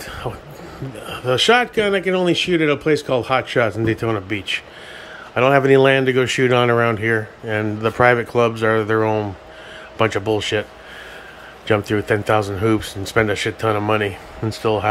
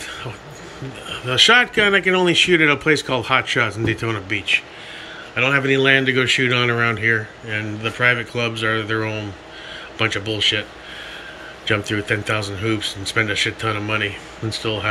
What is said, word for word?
The shotgun, I can only shoot at a place called Hot Shots in Daytona Beach. I don't have any land to go shoot on around here, and the private clubs are their own bunch of bullshit. Jump through ten thousand hoops and spend a shit ton of money and still have